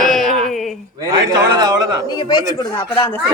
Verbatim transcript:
நீங்க பேச்சு கொடுங்க அப்பதான் அந்த